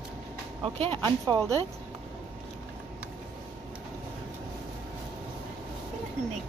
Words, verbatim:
Okay, unfold it. Nick.